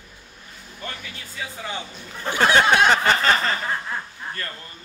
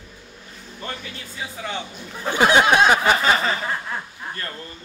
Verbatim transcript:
Только не все сразу.